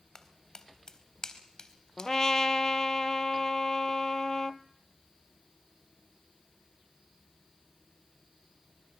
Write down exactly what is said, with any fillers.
(no speech)